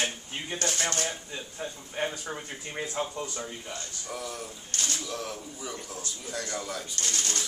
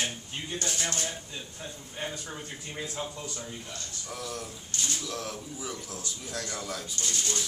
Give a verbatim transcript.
And do you get that family type of atmosphere with your teammates? How close are you guys? Uh, we uh, we real close. We hang out like twenty-four